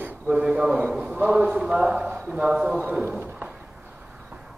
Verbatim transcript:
Ketika ustanawisulah finansial film.